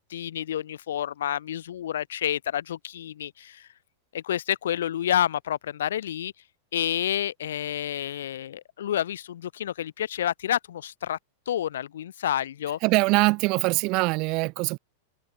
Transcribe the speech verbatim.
oggettini di ogni forma, misura, eccetera, giochini e questo e quello. Lui ama proprio andare lì e, ehm, lui ha visto un giochino che gli piaceva, ha tirato uno strattone al guinzaglio Eh beh, un attimo farsi male, ecco, sop